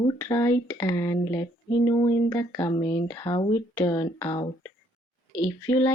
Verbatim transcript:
Do try it and let me know in the comment how it turned out. If you like